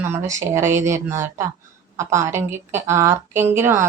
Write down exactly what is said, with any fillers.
നമ്മൾ ഷെയർ ചെയ്ത് തരുന്നത് കേട്ടോ. അപ്പോൾ ആരെങ്കിലും ആർക്കെങ്കിലും